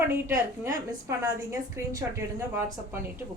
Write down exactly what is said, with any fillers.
பண்ணிட்டே இருக்குங்க. மிஸ் பண்ணாதீங்க. ஸ்கிரீன்ஷாட் எடுங்க, வாட்ஸ்அப் பண்ணிட்டு